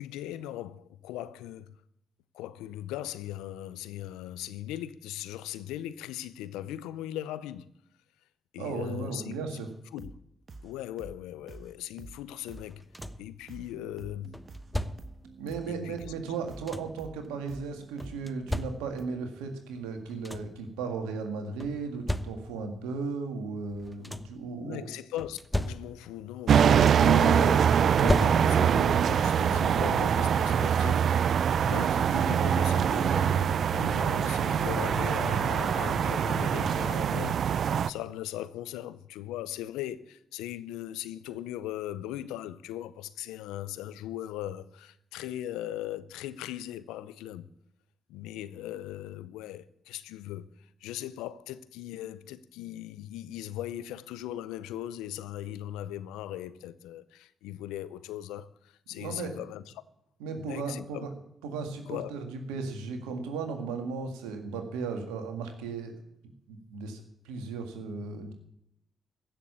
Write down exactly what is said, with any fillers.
U D N, non, quoique quoique le gars, c'est un c'est un c'est une élect genre, c'est de l'électricité. Tu as vu comment il est rapide? Ah Et ouais, heu, ouais, c'est ouais, une bien c'est sûr. une foudre. Ouais, ouais, ouais, ouais, ouais, c'est une foudre ce mec. Et puis, hem Mais, et mais, puis mais, qu'est-ce mais que toi, toi, en tant que Parisien, est-ce que tu, tu n'as pas aimé le fait qu'il qu'il, qu'il part au Real Madrid, ou tu t'en fous un peu, ou, euh, ou tu- Mec, ou- c'est pas c'est pas que je m'en fous, non. C'est c'est pas ça. C'est c'est c'est pas c'est c'est pas ça du tout. C'est pas ça du tout. C'est que, heu, ça le ça le concerne, tu vois? C'est vrai, c'est une, c'est une tournure, heu, brutale, tu vois? Parce que c'est un c'est un joueur, heu, très, heu, très prisé par les clubs. Mais heu, ouais, qu'est-ce que tu veux? Je sais pas, peut-être qu'il, heu, peut-être qu'il il il se voyait faire toujours la même chose et ça, il en avait marre et peut-être, heu, il voulait autre chose, hein. C'est Non, c'est mais, comme un tra mais pour mec, un, c'est pour, comme un- pour un quoi? supporter du P S G comme toi, normalement, c'est Mbappé a, a- a marqué des- plusieurs, euh,